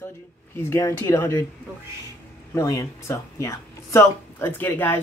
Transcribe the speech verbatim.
Told you, he's guaranteed a hundred million. So yeah. So let's get it, guys.